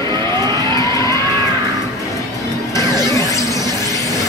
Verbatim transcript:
(no speech)